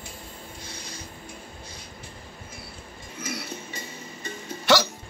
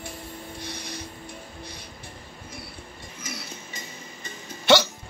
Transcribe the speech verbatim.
(no speech)